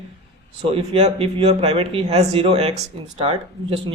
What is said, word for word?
So if you have if your private key has zero x in start, you just need